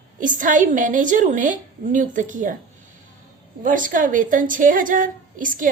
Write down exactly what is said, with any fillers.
स्थायी मैनेजर उन्हें नियुक्त किया। वर्ष का वेतन छः हजार, इसके